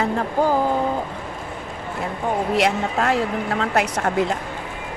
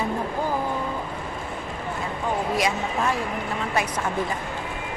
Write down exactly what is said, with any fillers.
Yan na po. Yan po, uwian na tayo. Doon naman tayo sa kabila.